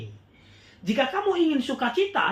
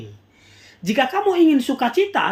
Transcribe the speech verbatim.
Jika kamu ingin sukacita,